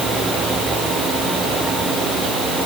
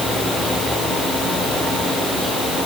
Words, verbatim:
(no speech)